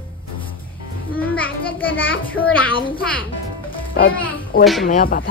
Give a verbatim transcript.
我们把这个拿出来，你看。呃，为什么要把它？